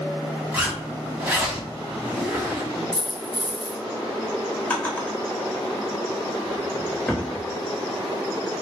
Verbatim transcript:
(no speech)